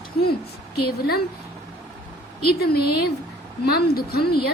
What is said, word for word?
हूँ। केवलम इदमेव मम दुःखम यत्